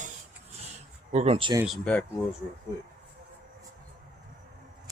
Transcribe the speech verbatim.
We're going to change some backwoods real quick.